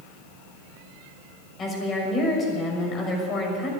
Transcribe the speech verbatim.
As we are nearer to them than other foreign countries,